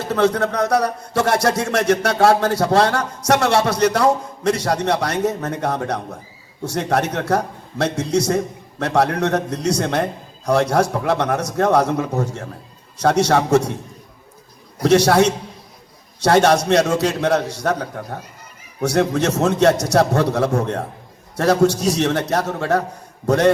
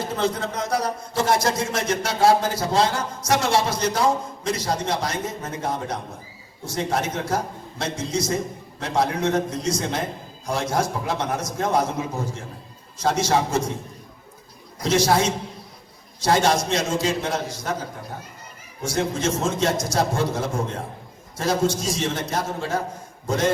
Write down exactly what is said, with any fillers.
मैं उस दिन अपना बता था तो कहा अच्छा ठीक, मैं जितना कार्ड मैंने छपवाया ना सब मैं वापस लेता हूं, मेरी शादी में आप आएंगे? मैंने कहा बेटा आऊंगा। उसने एक तारीख रखा, मैं दिल्ली से, मैं पार्लियामेंट में था, दिल्ली से मैं हवाई जहाज पकड़ा, बनारस गया, आजमगढ़ पहुंच गया। मैं शादी शाम को थी। मुझे शाहिद शाहिद आजमी एडवोकेट मेरा रिश्तेदार लगता था, उसने मुझे फोन किया, चाचा बहुत गलत हो गया, चाचा कुछ कीजिए। मैंने क्या करूं बेटा? बोले